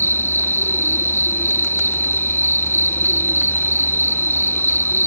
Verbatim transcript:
(no speech)